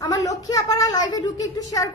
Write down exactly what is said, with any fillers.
আমার লক্ষ্মী আপারা লাইভে ঢুকে একটু শেয়ার